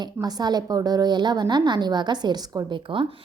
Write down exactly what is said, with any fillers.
ಮಸಾಲೆ ಪೌಡರು ಎಲ್ಲವನ್ನು ನಾನಿವಾಗ ಸೇರಿಸ್ಕೊಳ್ಬೇಕು.